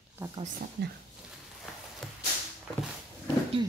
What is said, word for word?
Kakao sap na.